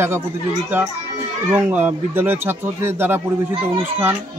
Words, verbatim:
আঁকা প্রতিযোগিতা এবং বিদ্যালয়ের ছাত্রছাত্রীদের দ্বারা পরিবেশিত অনুষ্ঠান